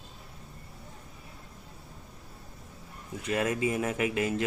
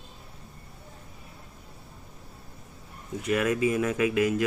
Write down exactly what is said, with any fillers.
જ્યારે બી એને કંઈ ડેન્જર